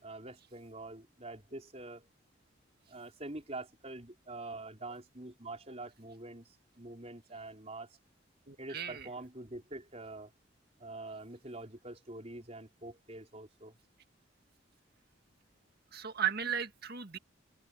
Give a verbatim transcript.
uh, West Bengal, that this uh, uh, semi-classical uh, dance use martial art movements, movements and masks. It is Okay. performed to depict uh, uh, mythological stories and folk tales also. So I mean, like through